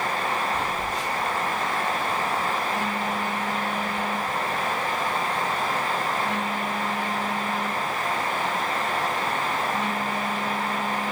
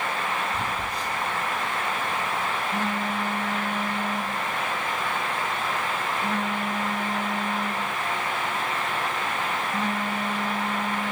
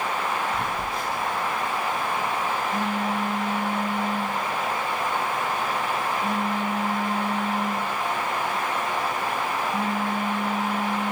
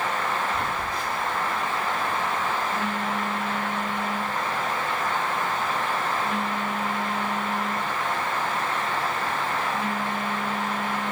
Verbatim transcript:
(no speech)